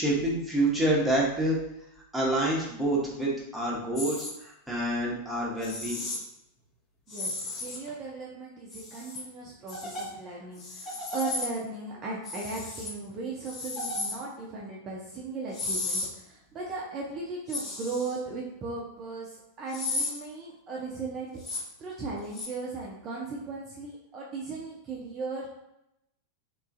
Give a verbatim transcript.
shaping future that uh, aligns both with our goals and our well-being. Yes, career development is a continuous process of learning, unlearning, and adapting ways of thinking not defined by single achievement, but the ability to grow with purpose and remain a resilient through challenges and consequently a designing career